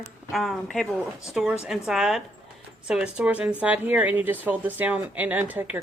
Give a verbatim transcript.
um, cable stores inside. So it stores inside here, and you just fold this down and untuck your